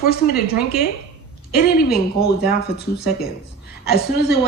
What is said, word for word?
forcing me to drink it. It didn't even go down for two seconds. As soon as it went